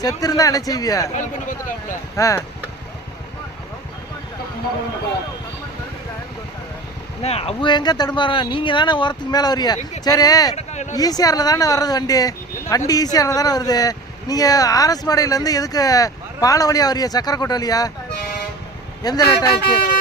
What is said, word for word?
செத்து இருந்தா என்ன செய்வியா? அவங்க எங்க தடுமாறும், நீங்க தானே ஓரத்துக்கு மேல வரியா? சரி, ஈசிஆர்ல தானே வர்றது வண்டி, வண்டி ஈசிஆர்ல தானே வருது. நீங்க ஆர்எஸ் மாடையில இருந்து எதுக்கு பாலம் வழியா வரியா, சக்கரக்கோட்டை வழியா? எந்த லேட் ஆயிடுச்சு?